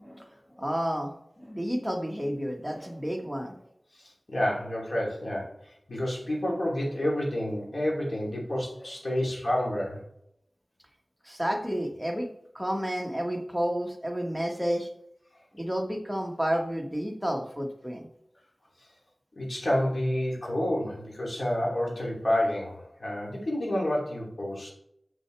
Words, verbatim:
Oh, digital behavior. That's a big one. Yeah, you're right. Yeah, because people forget everything, everything. They post stays somewhere. Exactly. Every comment, every post, every message, it all become part of your digital footprint. Which can be cool because uh, or terrifying, uh, depending on what you post.